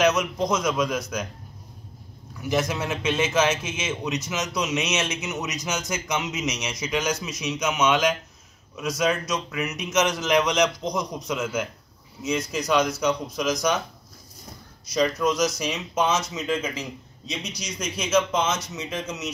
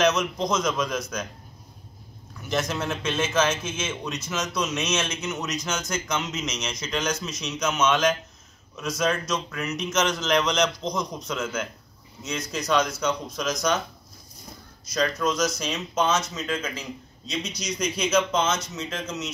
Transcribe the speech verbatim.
Level बहुत ज़बरदस्त है। जैसे मैंने पहले कहा है कि ये ओरिजिनल तो नहीं है लेकिन ओरिजिनल से कम भी नहीं है, शिटरलेस मशीन का माल है। रिजल्ट जो प्रिंटिंग का लेवल है बहुत खूबसूरत है। ये इसके साथ इसका खूबसूरत सा शर्ट ट्राउज़र सेम पाँच मीटर कटिंग। ये भी चीज़ देखिएगा, पाँच मीटर कमीज